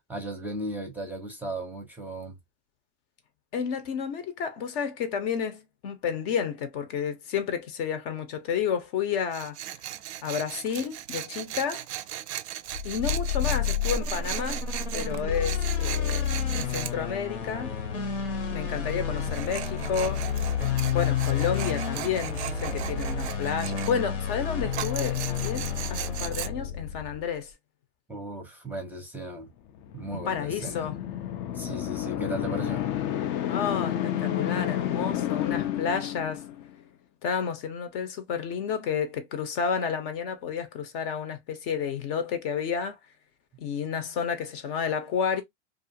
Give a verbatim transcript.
hayas venido y te haya gustado mucho. En Latinoamérica, vos sabés que también es un pendiente, porque siempre quise viajar mucho. Te digo, fui a, a Brasil de chica y no mucho más. Estuve en Panamá, pero es eh, en Centroamérica. Me encantaría conocer México. Bueno, Colombia también, dicen que tiene unas playas. Bueno, ¿sabés dónde estuve también hace un par de años? En San Andrés. Uf, buen destino. Muy Un buen destino. paraíso. Sí, sí, sí, ¿qué tal te pareció? Oh, espectacular, hermoso, unas playas. Estábamos en un hotel súper lindo que te cruzaban a la mañana, podías cruzar a una especie de islote que había y una zona que se llamaba el Acuario.